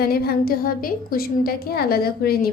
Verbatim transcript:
ভাঙতে হবে, কুসুমটাকে আলাদা করে নিব।